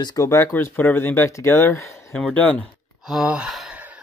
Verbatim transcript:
Just go backwards, put everything back together, and we're done. Uh,